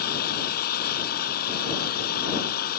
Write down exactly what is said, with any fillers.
(no speech)